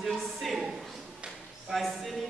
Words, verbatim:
You'll see by sitting